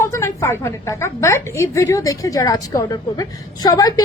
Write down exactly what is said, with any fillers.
Five hundred টাকা। But এই video দেখে যারা আজকে অর্ডার করবেন সবাই